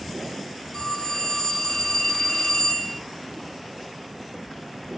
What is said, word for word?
(no speech)